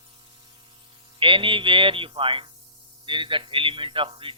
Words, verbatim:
anywhere you find there is that element of reading.